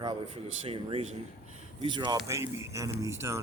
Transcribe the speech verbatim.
Probably for the same reason. These are all baby anemones down